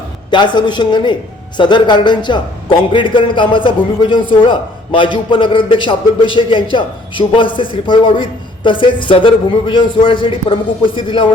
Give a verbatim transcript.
त्याच अनुषंगाने सदर गार्डनच्या कॉन्क्रीटीकरण कामाचा भूमिपूजन सोहळा माजी उपनगराध्यक्ष अब्दुल शेख यांच्या शुभ हस्ते श्रीफळ वाढवीत तसेच सदर भूमिपूजन सोहळ्यासाठी प्रमुख उपस्थिती लावण्यात